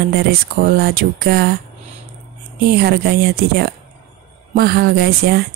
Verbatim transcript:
dari sekolah juga. Ini harganya tidak mahal guys ya,